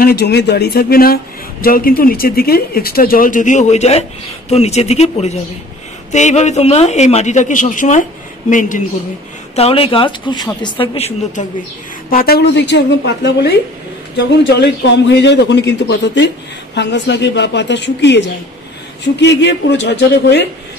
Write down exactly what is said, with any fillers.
এখানে জমে দাঁড়িয়ে থাকবে না, জল কিন্তু নিচের দিকে এক্সট্রা জল যদিও হয়ে যায় তো নিচের দিকে পড়ে যাবে। তো এইভাবে তোমরা এই মাটিটাকে সবসময় মেনটেন করবে, তাহলে গাছ খুব সতেজ থাকবে, সুন্দর থাকবে। পাতাগুলো দেখছো একদম পাতলা বলেই যখন জলের কম হয়ে যায় তখনই কিন্তু পাতাতে ফাঙ্গাস লাগে বা পাতা শুকিয়ে যায়, শুকিয়ে গিয়ে পুরো ঝরঝরে হয়ে